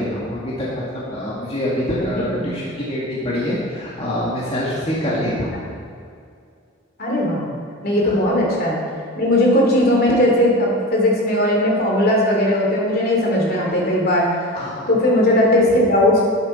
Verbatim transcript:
अभी तक मतलब अ, मुझे अभी तक अ, ट्यूशन की नीड नहीं पड़ी है। अ, मैं सेल्फ से कर लेता हूँ। अरे वाह! नहीं, ये तो बहुत अच्छा है। नहीं, मुझे कुछ चीज़ों में जैसे अ, फिज़िक्स में और इनमें फ़ॉर्मूलाज़ वग़ैरह होते हैं, वो मुझे नहीं समझ में आते कई बार। तो हाँ। फिर मुझे लगता है इसके डाउट्स